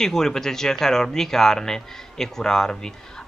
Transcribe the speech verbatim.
sicuri potete cercare orme di carne e curarvi.